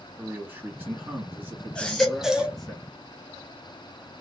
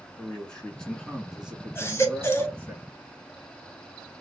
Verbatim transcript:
Ariel shrieks and hums as if a janitor or a fountain.